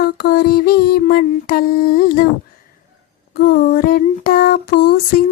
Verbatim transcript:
కొరివి మంటల్లో గోరెంట పూసి